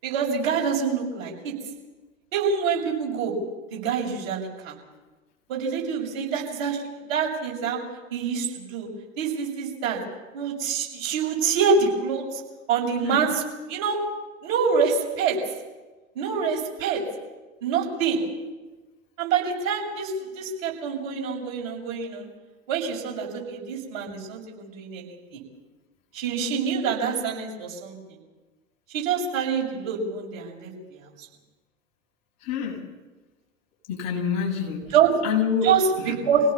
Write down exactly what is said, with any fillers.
because the guy doesn't look like it. Even when people go, the guy is usually calm. But the lady will say that is how she, that is how he used to do. This, this, this, that. Would she would tear the clothes on the man's, you know, no respect, no respect, nothing. And by the time this this kept on going on, going on, going on, when she saw that okay, this man is not even doing anything, she she knew that that silence was something. She just carried the load one day and left the house. Hmm. You can imagine. Just And it just was, because